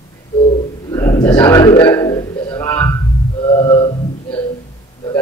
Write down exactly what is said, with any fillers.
itu kerjasama juga kerjasama eh, dengan